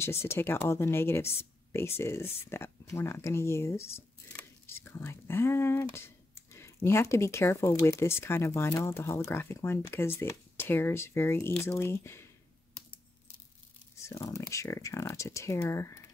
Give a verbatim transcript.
just to take out all the negative spaces that we're not going to use. Just go like that. And you have to be careful with this kind of vinyl, the holographic one, because it tears very easily. So I'll make sure, try not to tear